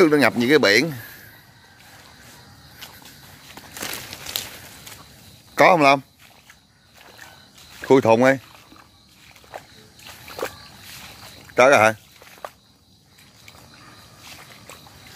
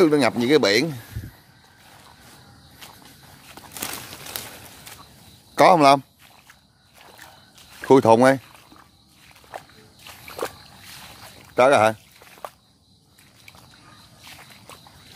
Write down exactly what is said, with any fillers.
nó ngập như cái biển. Có không Lâm? Khui thùng đi. Trời ơi.